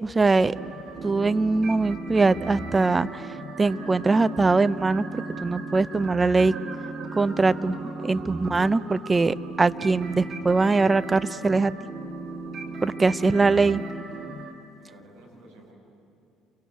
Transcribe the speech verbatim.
O sea, tú en un momento ya hasta te encuentras atado de manos porque tú no puedes tomar la ley contra tu, en tus manos porque a quien después van a llevar a la cárcel es a ti, porque así es la ley.